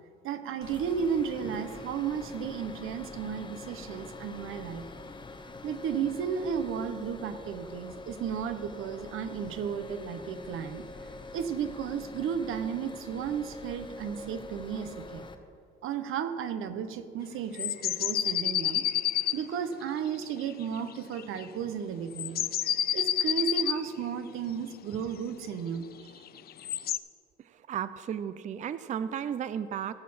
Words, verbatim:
that I didn't even realize how much they influenced my decisions and my life. Like the reason I avoid group activities is not because I'm introverted like a clan. It's because group dynamics once felt unsafe to me as a kid. Or how I double check messages before sending them because I used to get mocked for typos in the beginning. It's crazy how small things grow roots in you. Absolutely. And sometimes the impact